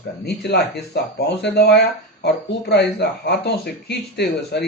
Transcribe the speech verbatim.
का निचला हिस्सा पांव से दबाया और ऊपरी हिस्सा हाथों से खींचते हुए शरीर